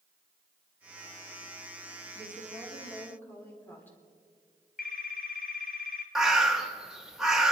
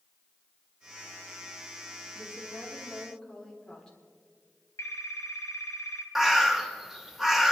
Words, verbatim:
This is rather melancholy thought.